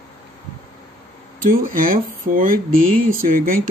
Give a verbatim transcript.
two F four D. So you're going to